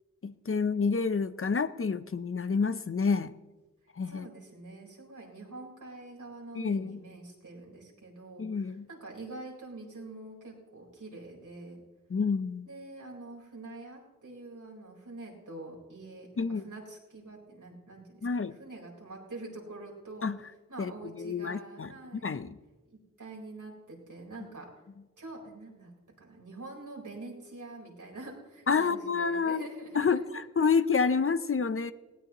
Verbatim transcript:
行ってみれるかなっていう気になりますね。えそうですね。すごい日本海側の面にええ面してるんですけど、ええなんか意外と水も結構綺麗で、うん。で、あの、船屋っていうあの、船と家、なんかええ船着き場ってなん、なんていうんですかね、はい。船が止まってるところと、あ、テまあ、おレビで家が、見ました。はい、はい。一体になってて、なんか、今日、なんだったかな、日本のベネチアみたいなあ感じで あ、雰囲気ありますよね。